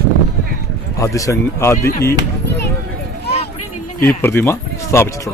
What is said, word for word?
ആദ്യ ആദ്യ ഈ ഈ പ്രതിമ സ്ഥാപിച്ചിട്ടുണ്ട്.